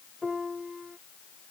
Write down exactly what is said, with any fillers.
(no speech)